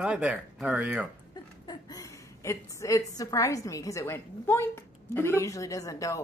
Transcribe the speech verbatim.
Hi there. How are you? it's it surprised me because it went boink, and it usually doesn't do.